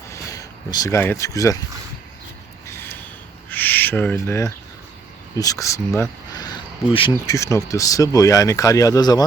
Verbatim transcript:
Burası gayet güzel. Şöyle üst kısımda. Bu işin püf noktası bu. Yani kar yağdığı zaman